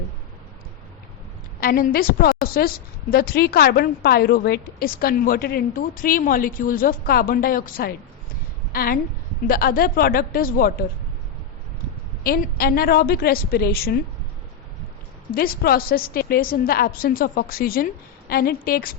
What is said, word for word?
And in this process, the three carbon pyruvate is converted into three molecules of carbon dioxide, and the other product is water. In anaerobic respiration, this process takes place in the absence of oxygen, and it takes